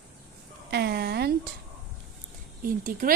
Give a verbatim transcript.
and integrate